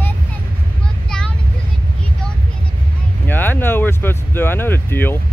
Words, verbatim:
Yeah, I know what we're supposed to do. I know the deal.